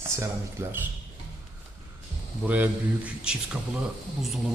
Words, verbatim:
Seramikler. Buraya büyük çift kapılı buzdolabı